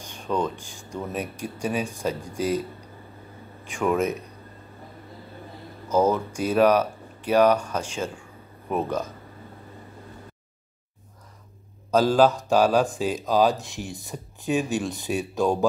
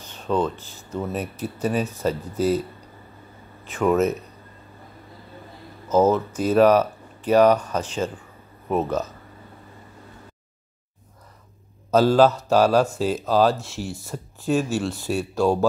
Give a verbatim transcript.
सोच तूने कितने सजदे छोड़े और तेरा क्या हशर होगा। अल्लाह ताला से आज ही सच्चे दिल से तौबा